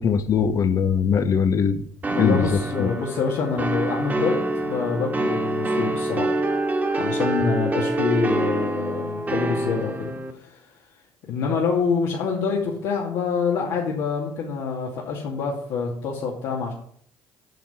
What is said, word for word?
مسلوق ولا مقلي ولا ايه؟ ايه لا بص بالظبط؟ بص يا باشا، انا لما بعمل دايت آه، باكل مسلوق الصراحه، علشان ما يبقاش فيه آه، كالوري زياده وكده. انما لو مش عامل دايت وبتاع ب- لا عادي بقى، ممكن افقشهم بقى في الطاسه وبتاع مع